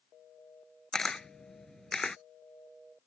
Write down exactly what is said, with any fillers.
(no speech)